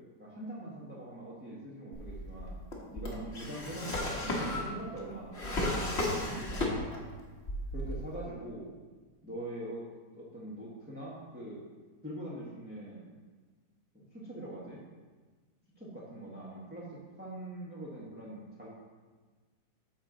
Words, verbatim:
한 장만 산다고 하면 어떻게 쓰지는 못하겠지만 네가 무상 얼마 그렇게 사가지고 너의 어떤 노트나 그 들고 다닐 수 있는 수첩이라고 하지? 수첩 같은 거나 아니면 플라스틱 판으로 된 그런 작